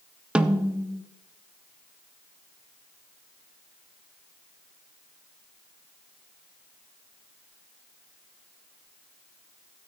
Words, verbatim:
(no speech)